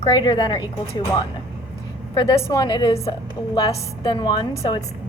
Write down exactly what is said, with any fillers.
greater than or equal to one. For this one, it is less than one, so it's